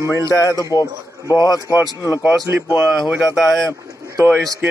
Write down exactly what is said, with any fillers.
मिलता है तो बहुत कॉस्टली हो जाता है, तो इसके